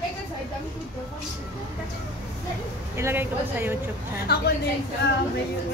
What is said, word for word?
Ilagay ko sa YouTube channel. Ako din.